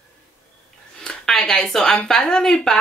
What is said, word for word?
Alright guys, so I'm finally back.